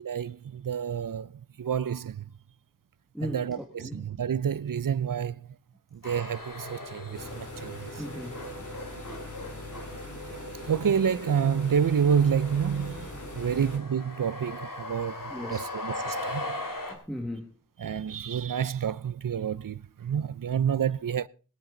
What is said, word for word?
like the evolution and the Mm, okay. adaptation. That is the reason why they have been so changes, much changes. Mm-hmm. Okay, like uh, David, it was like you know very big topic about the Yes. solar system, Mm-hmm. and it was nice talking to you about it. You know, do you not know that we have